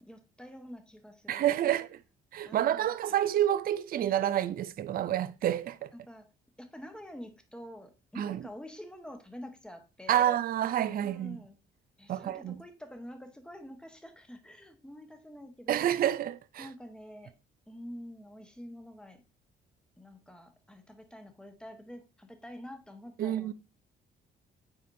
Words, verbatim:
寄ったような気がする。まあ、なかなか最終目的地にならないんですけど、名古屋って。なんかやっぱ名古屋に行くとはい。何か美味しいものを食べなくちゃって、ああ、はいはういはい。ん。え、わそれでどこかります。行ったかな、なんかすごい昔だから思い出せないけど、なんかね、うん、美味しいものが、なんかあれ食べたいな、これ食べ食べたいなと思ったよ。うん。